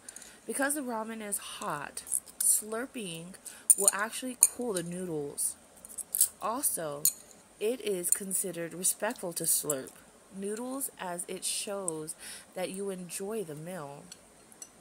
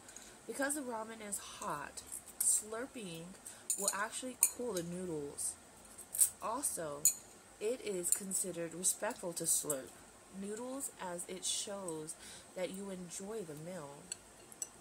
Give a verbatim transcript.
Because the ramen is hot, slurping will actually cool the noodles. Also, it is considered respectful to slurp noodles, as it shows that you enjoy the meal.